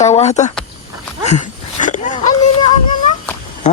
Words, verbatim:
ketawa ta. Ano na, ano na? Ha?